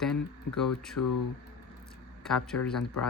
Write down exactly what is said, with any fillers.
then go to captures and browse.